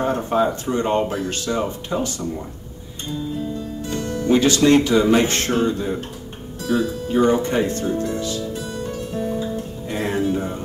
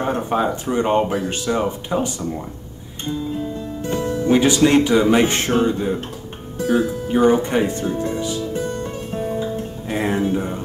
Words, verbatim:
try to fight through it all by yourself, tell someone. We just need to make sure that you're, you're okay through this. And uh,